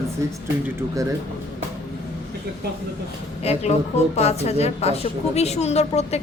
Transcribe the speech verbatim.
Six twenty two carat এক লক্ষ পাঁচ হাজার পাঁচশো। খুবই সুন্দর প্রত্যেক